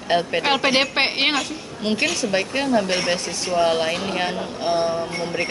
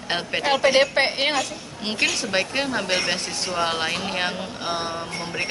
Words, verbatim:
L P D P. L P D P, iya nggak sih? Mungkin sebaiknya ngambil beasiswa lain yang uh, memberikan